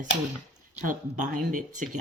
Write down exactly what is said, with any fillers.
So help bind it together.